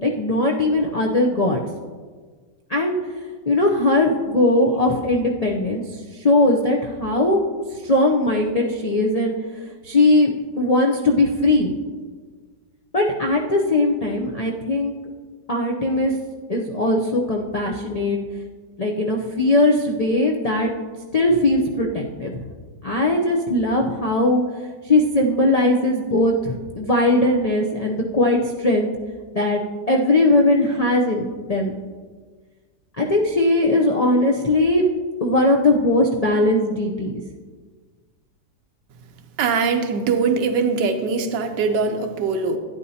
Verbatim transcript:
like not even other gods. And you know, her vow of independence shows that how strong minded she is, and she wants to be free. But at the same time, I think Artemis is also compassionate, like in a fierce way that still feels protective. I just love how she symbolizes both wilderness and the quiet strength that every woman has in them. I think she is honestly one of the most balanced deities. And don't even get me started on Apollo.